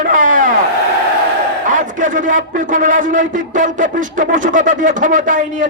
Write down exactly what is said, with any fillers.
আজকে যদি আপনি কোন রাজনৈতিক দলকে পৃষ্ঠপোষকতা দিয়ে ক্ষমতায় নিয়ে